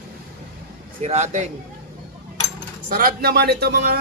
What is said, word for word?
Sira din. Sarap naman ito mga